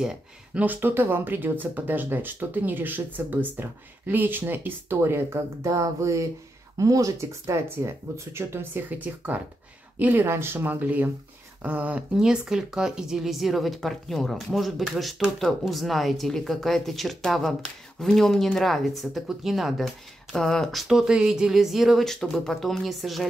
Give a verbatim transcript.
Но что-то вам придется подождать, что-то не решится быстро. Личная история, когда вы можете, кстати, вот с учетом всех этих карт, или раньше могли э, несколько идеализировать партнера. Может быть, вы что-то узнаете, или какая-то черта вам в нем не нравится. Так вот, не надо э, что-то идеализировать, чтобы потом не сожалеть.